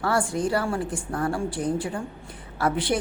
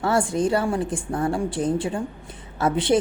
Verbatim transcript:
ఆ శ్రీరామునికి స్నానం చేయించడం, అభిషేకం